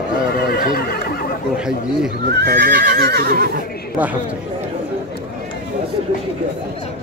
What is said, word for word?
راجل نحييه من قناة. الله يحفظك.